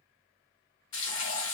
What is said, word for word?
(no speech)